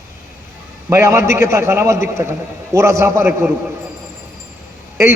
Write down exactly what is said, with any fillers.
ভাই আমার দিকে তাকান, আমার দিক তাকান, ওরা যা পারে করুক। এই